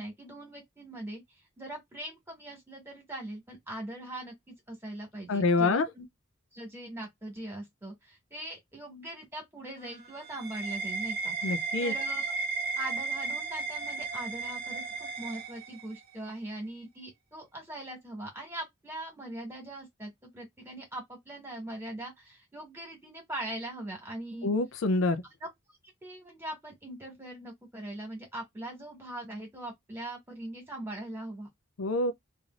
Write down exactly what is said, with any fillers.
आहे, की दोन व्यक्तींमध्ये जरा प्रेम कमी असलं तरी चालेल, पण आदर हा नक्कीच असायला पाहिजे. अरे वाह! जेणेकरून तुमचं जे नातं जे असतं, ते योग्यरित्या पुढे जाईल किंवा सांभाळलं जाईल, नाही का? तर नक्कीच. अ, आदर हा दोन नात्यांमध्ये आदर हा खरंच खूप महत्त्वाची गोष्ट आहे आणि ती तो असायलाच हवा आणि आपल्या मर्यादा ज्या असतात, तो प्रत्येकाने आपापल्या न मर्यादा योग्य रीतीने पाळायला हव्या आणि खूप सुंदर. नको तिथे म्हणजे आपण इंटरफेअर नको करायला. म्हणजे आपला जो भाग आहे तो आपल्या परीने सांभाळायला हवा. हो.